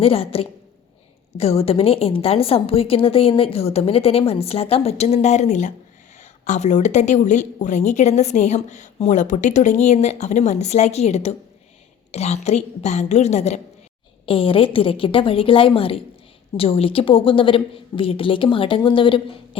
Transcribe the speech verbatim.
രാത്രി ഗൗതമിന് എന്താണ് സംഭവിക്കുന്നത് എന്ന് ഗൗതമിന് തന്നെ മനസ്സിലാക്കാൻ പറ്റുന്നുണ്ടായിരുന്നില്ല. അവളോട് തൻ്റെ ഉള്ളിൽ ഉറങ്ങിക്കിടന്ന സ്നേഹം മുളപ്പൊട്ടി തുടങ്ങിയെന്ന് അവന് മനസ്സിലാക്കിയെടുത്തു. രാത്രി ബാംഗ്ലൂർ നഗരം ഏറെ തിരക്കിട്ട വഴികളായി മാറി. ജോലിക്ക് പോകുന്നവരും വീട്ടിലേക്ക് മടങ്ങുന്നവരും